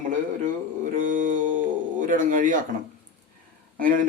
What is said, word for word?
നമ്മൾ ഒരു ഒരു ഒരിടങ്ങഴി ആക്കണം. അങ്ങനെയാണ്